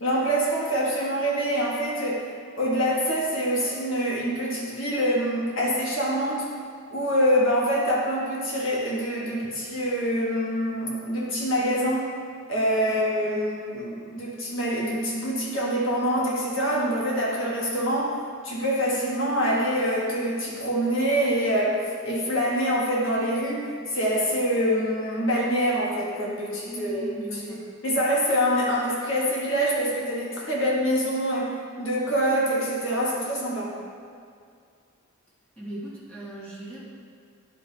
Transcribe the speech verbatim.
L'emplacement fait absolument rêver et en fait, heu, au-delà de ça, c'est aussi une, une petite ville, hem, assez charmante où, heu, bah, en fait, tu as plein de petits ré de de petits, hem, de petits magasins, hem, de petits ma de petites boutiques indépendantes et cetera. Donc en fait, après le restaurant, tu peux facilement aller, heu, te t'y promener et heu et flâner, en fait, dans les rues. C'est assez, hem, balnéaire, en fait, comme petite, heu, petite ville. Mais ça reste un un esprit assez village parce que tu as des très belles maisons, heu, de côte et cetera, c'est très sympa.